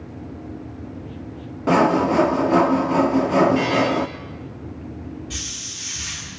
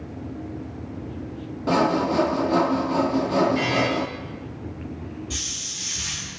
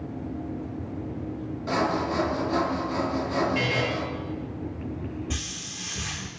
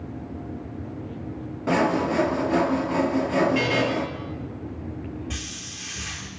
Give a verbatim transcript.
(no speech)